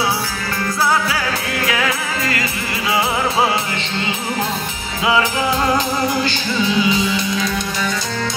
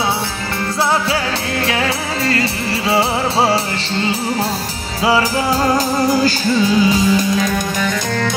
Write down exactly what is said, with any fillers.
Zaten gelir dar başıma, dar başıma.